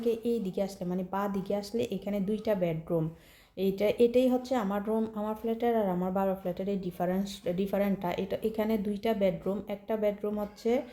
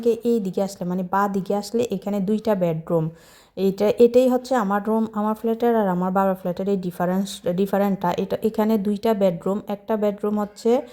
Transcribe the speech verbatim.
এই দিকে আসলে মানে বা দিকে আসলে এখানে দুইটা বেডরুম, এটা এটাই হচ্ছে আমার রুম, আমার ফ্ল্যাটের আর আমার বাবার ফ্ল্যাটের এই ডিফারেন্স ডিফারেন্টটা এটা। এখানে দুইটা বেডরুম, একটা বেডরুম হচ্ছে